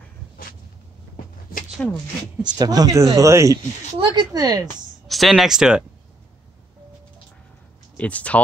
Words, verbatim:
Step up to the plate. Look at this. Stand next to it. It's tall.